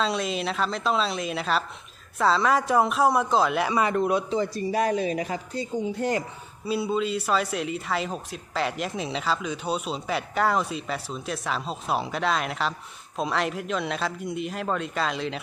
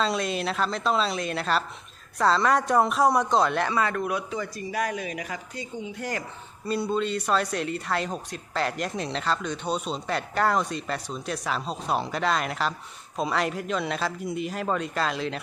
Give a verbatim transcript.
ลังเลนะครับไม่ต้องลังเลนะครับสามารถจองเข้ามาก่อนและมาดูรถตัวจริงได้เลยนะครับที่กรุงเทพมินบุรีซอยเสรีไทยหกสิบแปดแยกหนึ่งนะครับหรือโทรศูนย์ แปด เก้า สี่ แปด ศูนย์ เจ็ด สาม หก สองก็ได้นะครับผมไอเพชรยนต์นะครับยินดีให้บริการเลยนะครับ